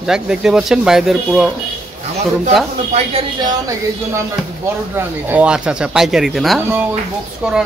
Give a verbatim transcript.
যাক দেখতে পাচ্ছেন ভাইদের পুরো শোরুমটা পাইকারি দেওয়া নাকি এইজন্য আমরা বড় ড্রাম নিই। ও আচ্ছা আচ্ছা পাইকারিতে না, ওই বক্স করার